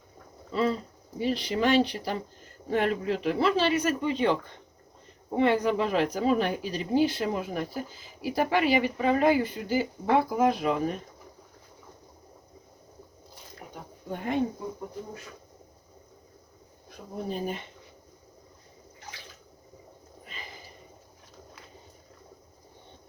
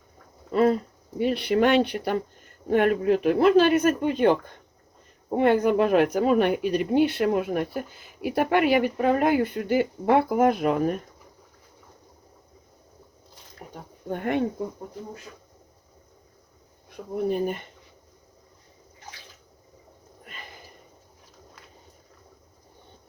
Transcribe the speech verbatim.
Більші, менші там. Ну, я люблю той. Можна різати будь-як. Кому як забажається. Можна і дрібніше, можна це. І тепер я відправляю сюди баклажани. Отак, легенько, тому що, щоб вони не...